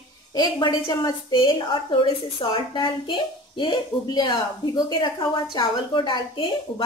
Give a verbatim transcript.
एक बड़े चम्मच तेल और थोड़े से सॉल्ट डाल के ये उबले भिगो के रखा हुआ चावल को डाल के